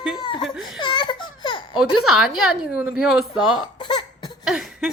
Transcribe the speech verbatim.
어디서 아니 아니 노는 배웠어?